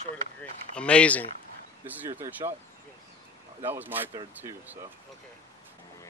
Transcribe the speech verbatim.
Short of the green. Amazing. This is your third shot? Yes. That was my third too, so. Okay.